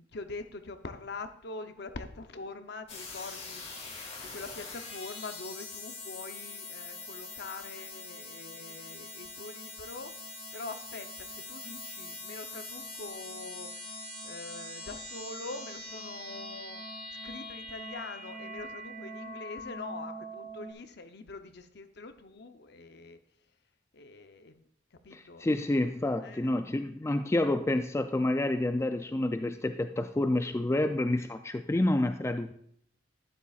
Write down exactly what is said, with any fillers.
ti ho detto, ti ho parlato di quella piattaforma, ti ricordi di quella piattaforma dove tu puoi eh, collocare eh, il tuo libro, però aspetta, se tu dici me lo traduco eh, da solo, me lo sono scritto in italiano e me lo traduco in inglese, no, a quel punto lì sei libero di gestirtelo tu e, e capito? Sì, sì, infatti, Eh, no, ci- anch'io avevo pensato magari di andare su una di queste piattaforme sul web, mi faccio prima una traduzione